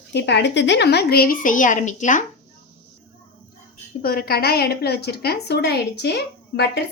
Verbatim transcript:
இப்போ அடுத்தது நம்ம கிரேவி செய்ய ஆரம்பிக்கலாம். இப்போ ஒரு கடாய் அடுப்பில் வச்சுருக்கேன், சூடாகிடுச்சு. பட்டர்